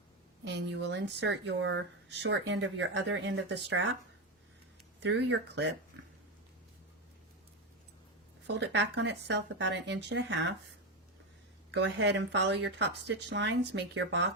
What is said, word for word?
and you will insert your short end of your other end of the strap through your clip, fold it back on itself about an inch and a half, go ahead and follow your top stitch lines, make your box